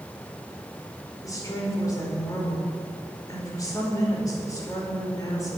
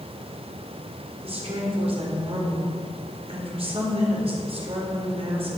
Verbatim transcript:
The strength was abnormal, and for some minutes the struggling mass